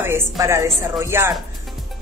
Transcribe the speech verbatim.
Para desarrollar